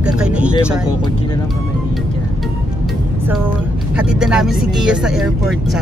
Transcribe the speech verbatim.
Kakay na Hindi, magkukutsi na lang kami. So, hatid na namin si Kia sa airport.